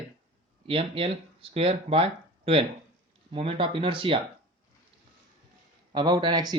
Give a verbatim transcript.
ml square by twelve. Moment of inertia about an axis